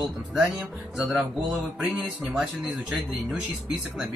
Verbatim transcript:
зданием, задрав головы, принялись внимательно изучать длиннющий список набитых